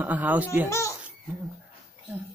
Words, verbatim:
Haus dia.